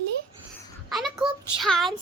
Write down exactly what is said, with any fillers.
आणि खूप छान